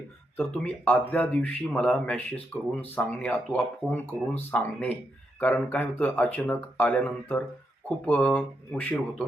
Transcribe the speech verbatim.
तर तुम्ही आदल्या दिवशी मला मेसेज करून सांगणे अथवा फोन करून सांगणे, कारण काय होतं अचानक आल्यानंतर खूप उशीर होतो.